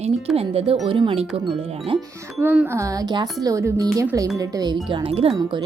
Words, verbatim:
എനിക്ക് വെന്തത് ഒരു മണിക്കൂറിനുള്ളിലാണ്. അപ്പം ഗ്യാസിൽ ഒരു മീഡിയം ഫ്ലെയിമിലിട്ട് വേവിക്കുകയാണെങ്കിൽ നമുക്കൊരു